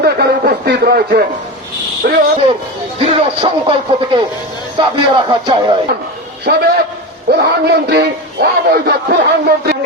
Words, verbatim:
এখানে উপস্থিত রয়েছেন দৃঢ় সংকল্প থেকে দাবিয়ে রাখা চাই। সাবেক প্রধানমন্ত্রী অবৈধ প্রধানমন্ত্রী